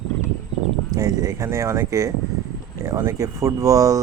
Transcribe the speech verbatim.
এই যে এখানে অনেকে অনেকে ফুটবল